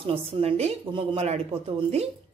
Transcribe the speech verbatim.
వస్తుందండి, గుమ్మగుమ్మలాడిపోతూ ఉంది.